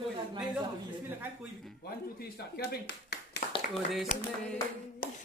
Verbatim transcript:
इसमें लगा है कोई भी one two three start clapping. ओ देश में